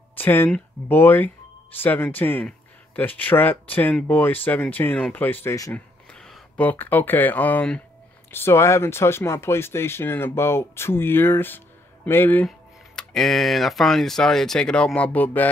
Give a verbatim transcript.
ten boy seventeen. That's Trap ten boy seventeen on PlayStation. But okay, um, so I haven't touched my PlayStation in about two years, maybe, and I finally decided to take it out my book bag.